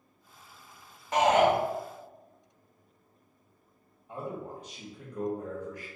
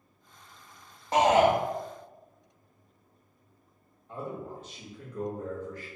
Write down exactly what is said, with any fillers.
Otherwise, she could go wherever she